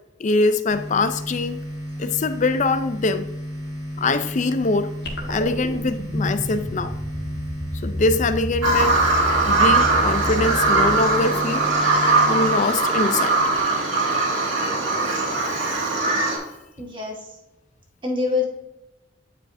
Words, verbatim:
erase my past dream. It's a build on them. I feel more elegant with myself now. So this elegantment bring confidence no longer feel I'm lost inside. Yes. And they were